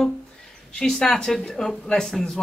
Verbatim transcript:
She started up lessons